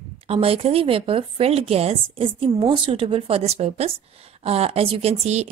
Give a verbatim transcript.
A mercury vapor filled gas is the most suitable for this purpose. Uh, as you can see,